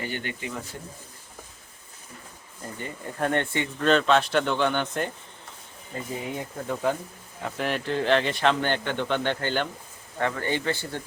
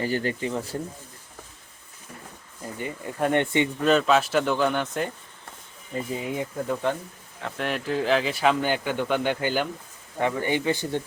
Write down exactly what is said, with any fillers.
এই যে দেখতে পাচ্ছেন, এই যে এখানে সিক্স ব্রোর পাঁচটা দোকান আছে। এই যে এই একটা দোকান, আপনার একটু আগে সামনে একটা দোকান দেখাইলাম, তারপর এই পাশে